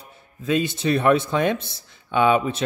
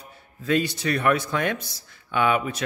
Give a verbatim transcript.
these two hose clamps, uh, which